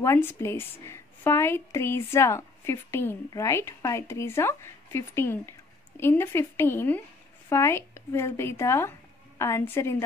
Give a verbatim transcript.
ones place. five threes are fifteen, right? five threes are fifteen. In the fifteen, five will be the answer in the